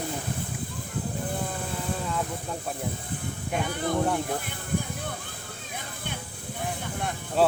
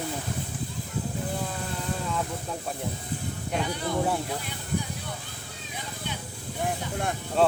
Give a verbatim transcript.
Uh, abot ng pan yan. Kaya kumulang. Oh.